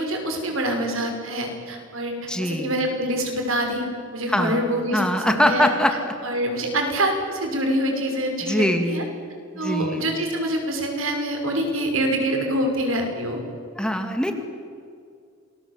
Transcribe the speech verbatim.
मुझे उसमें बड़ा मज़ा आता है। और जैसे कि जी। मैंने अपनी लिस्ट बता दी, मुझे हाँ, हॉरर मूवीज़ हाँ। पसंद है और मुझे अध्यात्म से जुड़ी हुई चीज़ें अच्छी जी, लगती हैं। तो जी। जो चीज़ें मुझे पसंद है मैं उन्हीं के इर्द-गिर्द घूमती रहती हूँ। हाँ, नहीं